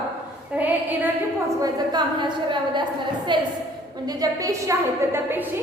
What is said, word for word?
तर हे एनर्जी पोहोचवायचं काम ह्या शरीरामध्ये असणाऱ्या सेल्स म्हणजे ज्या पेशी आहेत तर त्या पेशी